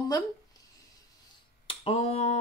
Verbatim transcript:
them. Oh.